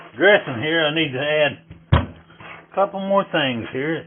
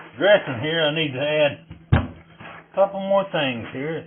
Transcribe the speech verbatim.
dressing here, I need to add a couple more things here.